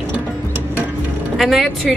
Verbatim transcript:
And they are two